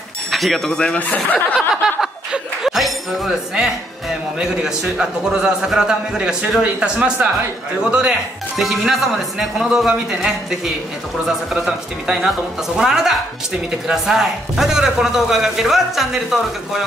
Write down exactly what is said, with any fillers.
ありがとうございます。はい、ということでですね、えー、もう巡りが終あ所沢桜タウン巡りが終了いたしました、はい、ということでぜひ皆さんもですねこの動画を見てねぜひ、えー、所沢桜タウン来てみたいなと思ったそこのあなた来てみてください。はい、ということでこの動画が良ければチャンネル登録高評